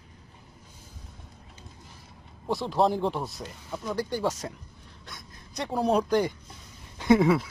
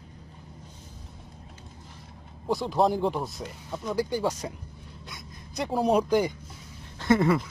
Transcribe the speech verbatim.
প্রচুর ধোঁয়া নির্গত হচ্ছে, আপনারা দেখতেই পাচ্ছেন। যে কোনো মুহূর্তে